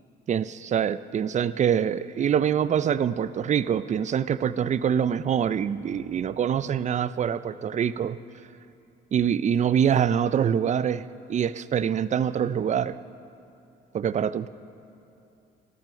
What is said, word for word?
Piens- ¿sabes? Piensan que, y lo mismo pasa con Puerto Rico, piensan que Puerto Rico es lo mejor y, y- y no conocen nada fuera de Puerto Rico y, vi- y no viajan a otros lugares y experimentan otros lugares. Porque para tú